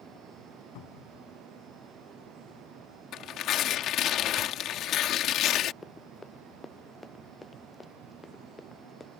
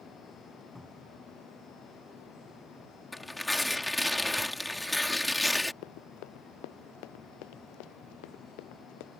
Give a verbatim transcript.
(no speech)